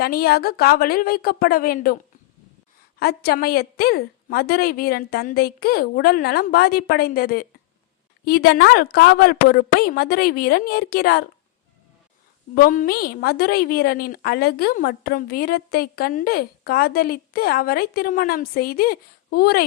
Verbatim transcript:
தனியாக காவலில் வைக்கப்பட வேண்டும். அச்சமயத்தில் மதுரை வீரன் தந்தைக்கு உடல் நலம் பாதிப்படைந்தது. இதனால் காவல் பொறுப்பை மதுரை வீரன் ஏற்கிறார். பொம்மி மதுரை வீரனின் அழகு மற்றும் வீரத்தை கண்டு காதலித்து அவரை திருமணம் செய்து ஊரை